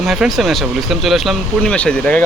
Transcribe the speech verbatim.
My friends, আমি আশরাফুল ইসলাম চলে আসলাম পূর্ণিমা সাজে। দেখা